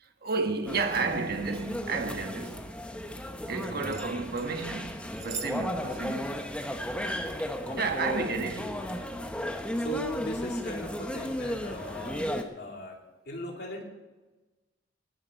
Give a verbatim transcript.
Oh, yeah, I've written this. I've written this. It's called a perm- permission. Persimmon. Yeah, I've written it. So this is uh, uh, in locality